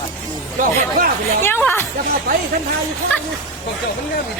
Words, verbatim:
ยังวะจะมาไปทันทายอยู่ข้างนี้บอกเจ้าข้างหน้า